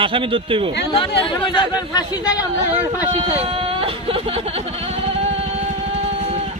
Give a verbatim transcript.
আসামি ধরতে হইব ফাঁসি চাই আমরা ফাঁসি চাই